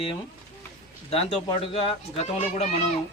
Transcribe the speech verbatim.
దాంతోపాటుగా గతంలో కూడా మనం